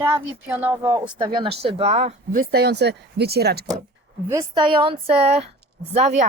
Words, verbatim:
prawie pionowo ustawiona szyba, wystające wycieraczki, wystające zawiasy.